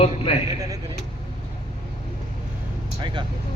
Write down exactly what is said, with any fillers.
होत नाही.